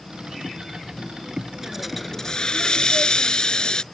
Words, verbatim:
(no speech)